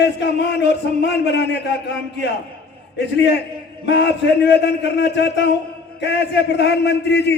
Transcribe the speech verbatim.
इसका मान और सम्मान बनाने का काम किया। इसलिए मैं आपसे निवेदन करना चाहता हूं कि ऐसे प्रधानमंत्री जी